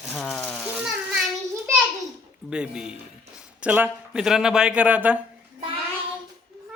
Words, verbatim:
हा बेबी. चला मित्रांना बाय करा आता.